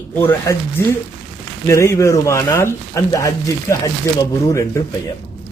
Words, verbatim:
ஒரு ஹஜ் நிறைவேறுமானால் அந்த ஹஜ்ஜுக்கு ஹஜ் மப்ரூர் என்று பெயர்.